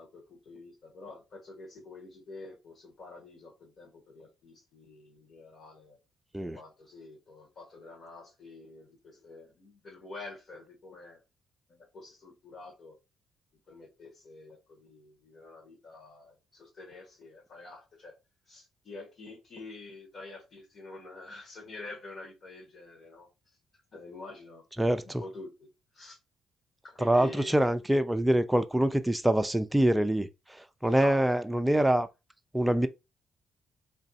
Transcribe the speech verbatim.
da quel punto di vista, però penso che sì, come dici te, fosse un paradiso a quel tempo per gli artisti in generale, in quanto sì, il fatto della NASPI, di queste, del welfare, di come fosse strutturato, mi permettesse, ecco, di vivere una vita, di sostenersi e fare arte, cioè chi, chi, chi tra gli artisti non sognerebbe una vita del genere, no? Eh, immagino un Certo. po' tutti. Tra l'altro c'era E anche, voglio dire, qualcuno che ti stava a sentire lì. Non è, esatto, non era un ambiente